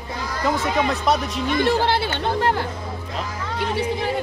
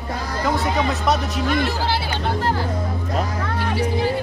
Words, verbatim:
Então você quer uma espada de ninja?